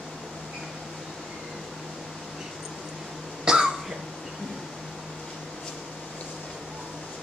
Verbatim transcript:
(no speech)